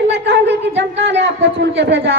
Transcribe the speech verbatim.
मैं कहूंगी कि जनता ने आपको चुन के भेजा।